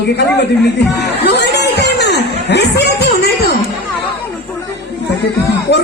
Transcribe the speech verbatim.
Oke kali buat dimiliki. Nomor ini tema. Desi hati, mana itu? Sakit.